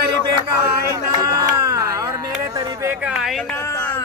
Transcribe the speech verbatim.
तरीके का आईना और मेरे तरीके का आईना।